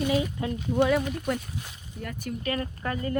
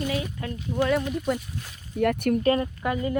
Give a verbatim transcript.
नाही, कारण हिवाळ्यामध्ये पण या चिमट्यानं काढलेल्या